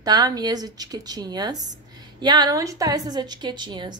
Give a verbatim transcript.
tá? Minhas etiquetinhas. E aonde tá essas etiquetinhas?